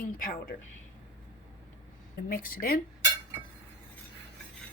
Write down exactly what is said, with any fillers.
powder. And mix it in.